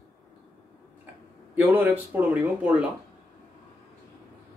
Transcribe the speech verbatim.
எவ்வளோ ரெப்ஸ் போட முடியுமோ போடலாம்.